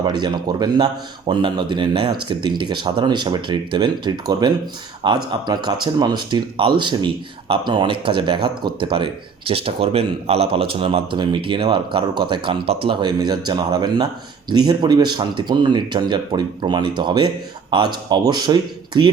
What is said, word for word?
বাড়ি যেন করবেন না। অন্যান্য দিনের ন্যায় আজকের দিনটিকে সাধারণ হিসাবে ট্রিট দেবেন ট্রিট করবেন। আজ আপনার কাছের মানুষটির আলসেমি আপনার অনেক কাজে ব্যাঘাত করতে পারে। চেষ্টা করবেন আলাপ আলোচনার মাধ্যমে মিটিয়ে নেওয়ার। কারোর কথায় কান পাতলা হয়ে মেজাজ যেন হারাবেন না। গৃহের পরিবেশ শান্তিপূর্ণ নির্ঝঞ্ঝাট প্রমাণিত হবে। আজ অবশ্যই ক্রিয়েটিভ